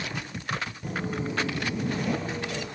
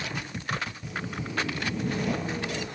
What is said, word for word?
(no speech)